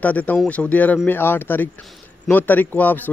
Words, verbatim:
बता देता हूँ, सऊदी अरब में आठ तारीख नौ तारीख को आप